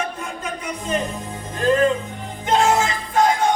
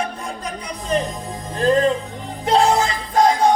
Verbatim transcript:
Partner kamu.